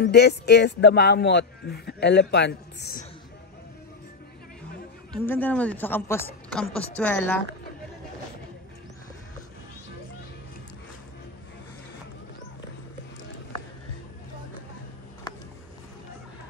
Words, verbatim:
This is the mammoth elephants. Ang ganda naman dito sa Campos, Compostuela.